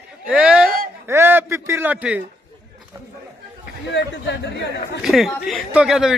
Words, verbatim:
ए ए पिपिर लाठी तो क्या